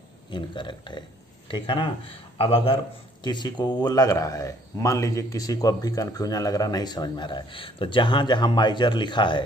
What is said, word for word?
Incorrect है। ठीक है ना। अब अगर किसी को वो लग रहा है, मान लीजिए किसी को अब भी कन्फ्यूजन लग रहा, नहीं समझ में आ रहा है, तो जहाँ जहाँ माइजर लिखा है